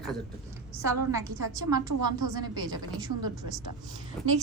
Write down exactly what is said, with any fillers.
এক হাজার টাকা। সালোয়ার নাকি থাকছে মাত্র এক হাজার এ পেয়ে যাবেন এই সুন্দর ড্রেসটা।